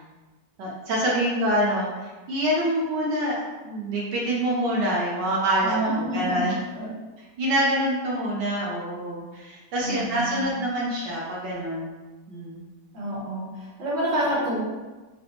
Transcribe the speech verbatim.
Ah, sasabihin ko ano, i-ano mo muna, ligpitin mo muna yung mga kalat mo gano'n. Ginaganon ko muna, oo. Tas yun nasunod Mm. naman siya 'pag gano'n, hmm. Oo, alam mo nakakatu